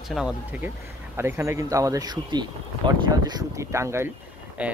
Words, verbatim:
আমাদের থেকে। আর এখানে কিন্তু আমাদের সুতি, অরিজিনাল যে সুতি টাঙ্গাইল